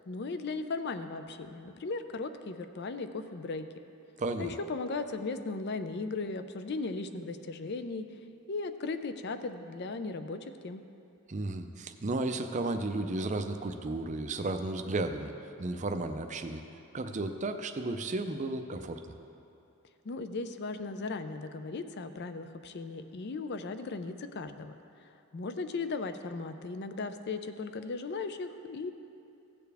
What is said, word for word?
но и для неформального общения, например, короткие виртуальные кофе-брейки. А еще Понятно. помогают совместные онлайн-игры, обсуждение личных достижений и открытые чаты для нерабочих тем. Мгм. Ну, а если в команде люди из разных культур и с разными взглядами на неформальное общение, как сделать так, чтобы всем было комфортно? Ну, здесь важно заранее договориться о правилах общения и уважать границы каждого. Можно чередовать форматы, иногда встречи только для желающих и